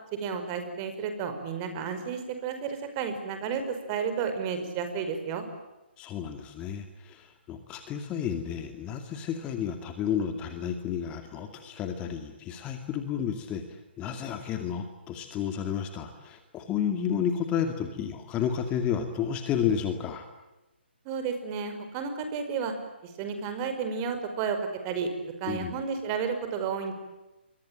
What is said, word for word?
資源を大切にするとみんなが安心して暮らせる社会につながると伝えるとイメージしやすいですよ。そうなんですね。あの家庭菜園でなぜ世界には食べ物が足りない国があるのと聞かれたり、リサイクル分別でなぜ分けるのと質問されました。こういう疑問に答えるとき、他の家庭ではどうしてるんでしょうか？そうですね。他の家庭では一緒に考えてみようと声をかけたり、図鑑や本で調べることが多いんです。